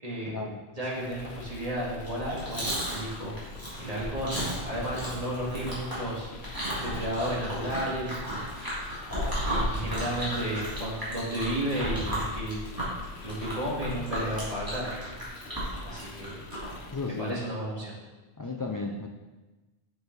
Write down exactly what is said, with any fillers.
eh, Claro. ya que tenés la posibilidad de volar, bueno, elijo el halcón. Además, los lobos tienen muchos depredadores naturales y generalmente con donde vive y, y lo que come nunca le va a faltar. Así que Eso me sí. parece una buena opción. A mí también.